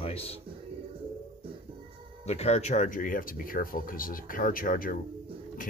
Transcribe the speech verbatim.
Nice. The car charger, you have to be careful because the car charger